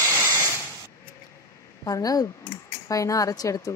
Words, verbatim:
பாருங்கள் ஃபைனாக அரைச்சி எடுத்து